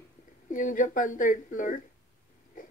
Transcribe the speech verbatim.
Yung Japan third floor.